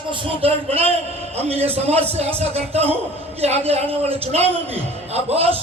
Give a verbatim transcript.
को सुदृढ़ बनाए। हम ये समाज से आशा करता हूँ कि आगे आने वाले चुनाव में भी आप